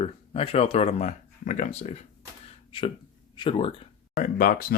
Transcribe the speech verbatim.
Actually, I'll throw it on my, my gun safe. Should, should work. All right, box number.